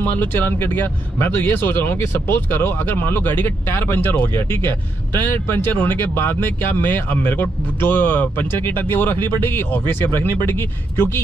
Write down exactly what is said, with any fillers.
मान लो चालान कट गया, मैं तो ये सोच रहा हूँ कि सपोज करो अगर मान लो गाड़ी का टायर पंचर हो गया, ठीक है, टायर पंचर होने के बाद में क्या मैं अब मेरे को जो पंचर किट आती है वो रखनी पड़ेगी? ऑब्वियसली अब रखनी पड़ेगी, क्योंकि